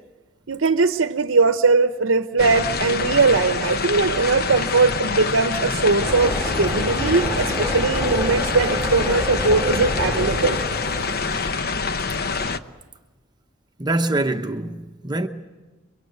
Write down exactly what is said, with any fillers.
You can just sit with yourself, reflect, and realign. I think that inner comfort becomes a source of stability, especially in moments when external support isn't available. That's very true. When